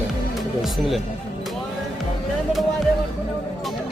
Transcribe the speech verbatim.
వస్తుందిలే.